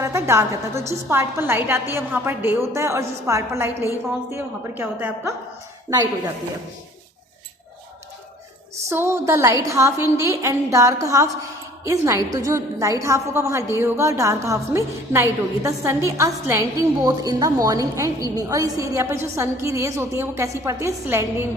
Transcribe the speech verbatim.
रहता है डार्क रहता है। तो जिस पार्ट पर लाइट आती है वहाँ पर डे होता है और जिस पार्ट पर लाइट नहीं पहुँचती है वहाँ पर क्या होता है आपका नाइट हो जाती है। So the light half in day and dark half is night. तो जो लाइट हाफ होगा वहाँ डे होगा और डार्क हाफ में नाइट होगी। द सन रे are slanting both in the morning and evening. और इस एरिया पर जो सन की रेज होती है वो कैसी पड़ती है, स्लैंटिंग